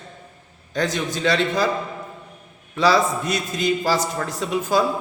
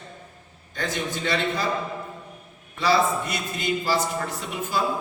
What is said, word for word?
as auxiliary verb plus V three past participle form